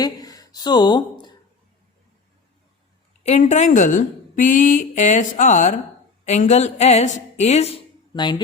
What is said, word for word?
So in triangle P S R, angle S is ninety